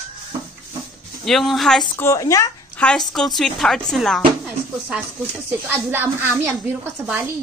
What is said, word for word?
Yung high school niya, high school sweetheart sila. High school, high school kasi ito. Adula am ami ang biro ka sa Bali.